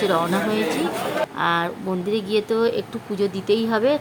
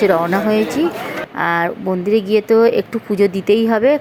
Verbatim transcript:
রওনা হয়েছি। আর মন্দিরে গিয়ে তো একটু পুজো দিতেই হবে।